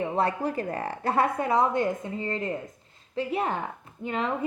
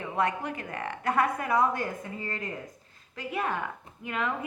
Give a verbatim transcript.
Like, look at that. I said all this, and here it is. But yeah, you know,